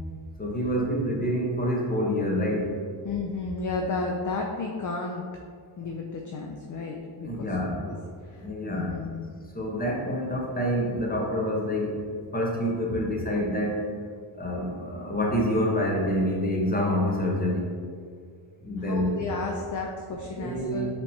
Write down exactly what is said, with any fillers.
So he was been preparing for his whole year, right? Mm-hmm. Yeah, that that we can't give it a chance, right? Because of Yeah, this. yeah. Mm-hmm. So that point of time, the doctor was like, first you people decide that um, uh, what is your priority. I mean, the exam or the surgery. Oh, they Then asked that question as well.